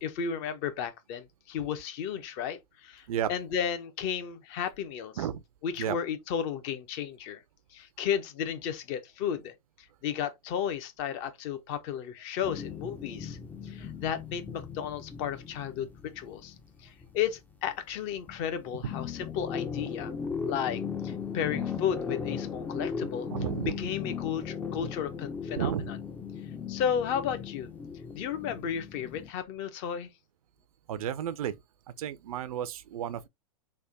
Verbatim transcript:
if we remember back then, he was huge, right? Yep. And then came Happy Meals, which Yep. were a total game changer. Kids didn't just get food, they got toys tied up to popular shows and movies. That made McDonald's part of childhood rituals. It's actually incredible how simple idea, like pairing food with a small collectible, became a cult- cultural phen- phenomenon. So, how about you? Do you remember your favorite Happy Meal toy? Oh, definitely. I think mine was one of